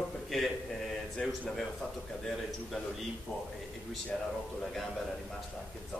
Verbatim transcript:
perché eh, Zeus l'aveva fatto cadere giù dall'Olimpo e, e lui si era rotto la gamba, era rimasta anche zoppa.